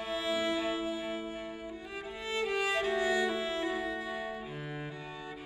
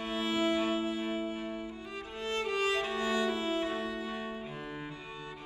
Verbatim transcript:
(no speech)